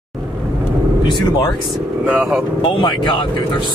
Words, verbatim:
Do you see the marks? No. Oh my God, dude, they're